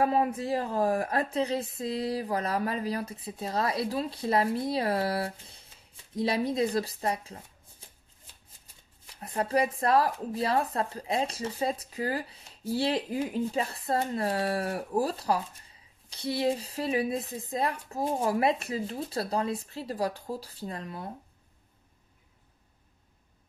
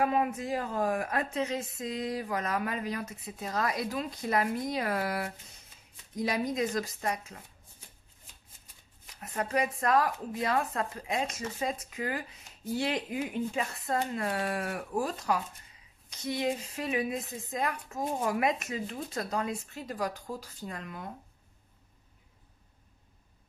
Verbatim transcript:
comment dire, euh, intéressée, voilà, malveillante, et cetera. Et donc, il a mis, euh, il a mis des obstacles. Ça peut être ça, ou bien ça peut être le fait qu'il y ait eu une personne euh, autre qui ait fait le nécessaire pour mettre le doute dans l'esprit de votre autre finalement.